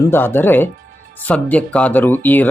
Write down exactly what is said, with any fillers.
ಅಂದಾದರೆ ಸದ್ಯಕ್ಕಾದರೂ ಈ